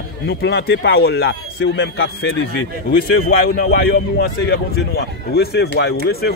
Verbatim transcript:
nous planter parole là, c'est ou même qui fait lever. Recevoir dans royaume ou en Seigneur bon Dieu nous. Recevoir, recevoir